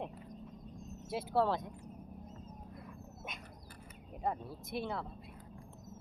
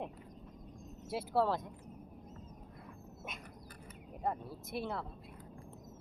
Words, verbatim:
Chest কম আছে, এটা নিচ্ছেই না বাপরে।